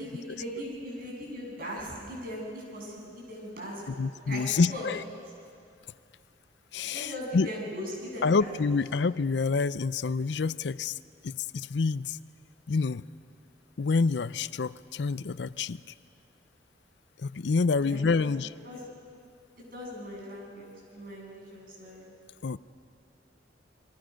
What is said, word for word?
Give it, they give if they give you gas, give them if possible, give them basil. I Moses. enjoy it. Don't just give You- them ghost, give I them hope you basil. re- I hope you realize in some religious texts it's it reads, you know, when you are struck, turn the other cheek. You know that Yeah, it does. revenge. It does. It does in my language, in my religion. Sorry. Oh,